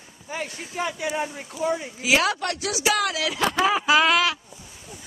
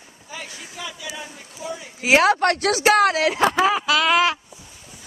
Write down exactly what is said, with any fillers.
Hey, she got that on recording. Yep, I just got it.